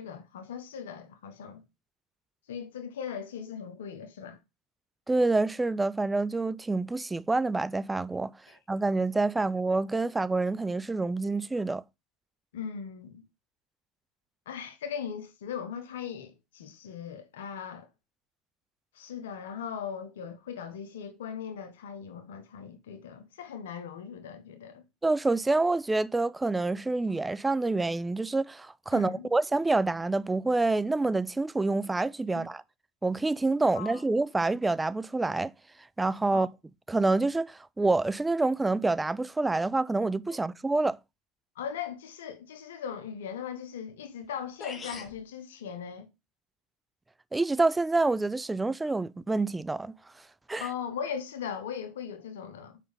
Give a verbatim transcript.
的，好像是的，好像，所以这个天然气是很贵的，是吧？对的，是的，反正就挺不习惯的吧，在法国，然后感觉在法国跟法国人肯定是融不进去的。嗯，哎，这个饮食文化差异其实啊、是的，然后有会导致一些观念的差异、文化差异，对的，是很难融入的，觉得。就首先，我觉得可能是语言上的原因，就是可能嗯我想表达的不会那么的清楚，用法语去表达，我可以听懂，但是我用法语表达不出来。然后可能就是我是那种可能表达不出来的话，可能我就不想说了。哦，那就是就是这种语言的话，就是一直到现在还是之前呢？一直到现在，我觉得始终是有问题的。哦，我也是的，我也会有这种的。